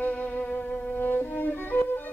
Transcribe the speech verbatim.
(no speech)